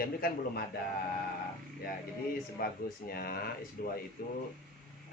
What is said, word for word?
Jambi kan belum ada ya, jadi sebagusnya S dua itu